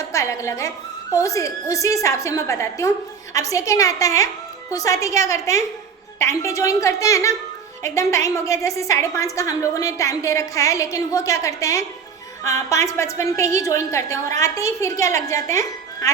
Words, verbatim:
सबका अलग अलग है, तो उसी उसी हिसाब से मैं बताती हूँ। अब सेकेंड आता है, कुछ साथी क्या करते हैं, टाइम पे ज्वाइन करते हैं ना, एकदम टाइम हो गया, जैसे साढ़े पाँच का हम लोगों ने टाइम दे रखा है, लेकिन वो क्या करते हैं पाँच पचपन पे ही ज्वाइन करते हैं और आते ही फिर क्या लग जाते हैं,